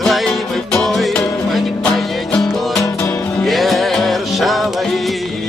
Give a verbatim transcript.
Твоим и поем, а не поедет город Ершалаим.